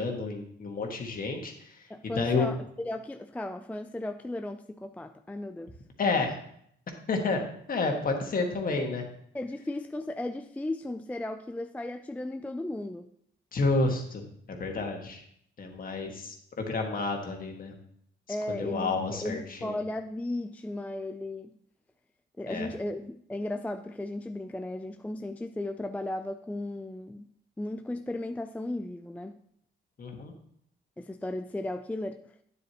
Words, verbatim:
em em um monte de gente, e Foi um daí serial, o serial killer, calma, foi um serial killer ou um psicopata? Ai, meu Deus. é, é, pode ser também, né? É difícil, que um se- é difícil um serial killer sair atirando em todo mundo. Justo, é verdade. É mais programado ali, né? É, Escolheu o ele, alvo ele certinho. escolhe a vítima, ele. A gente, É, é, é engraçado porque a gente brinca, né? A gente, como cientista, e eu trabalhava com muito com experimentação em vivo, né? uhum, Essa história de serial killer.